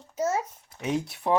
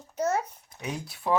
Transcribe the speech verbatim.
Eight for